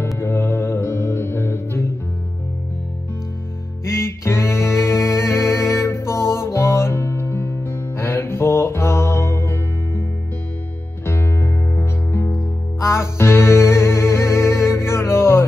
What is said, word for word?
He came for one and for all. I say